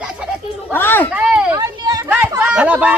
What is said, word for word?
Dala ba?